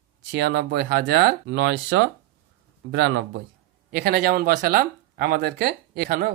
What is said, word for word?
ছিয়ানব্বই হাজার নয়শো বিরানব্বই। এখানে যেমন বসালাম আমাদেরকে এখানেও